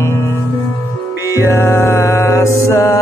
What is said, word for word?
biasa.